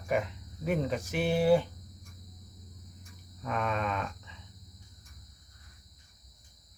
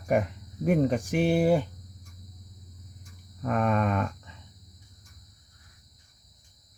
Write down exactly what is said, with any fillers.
ก็วินกับสี่อ่า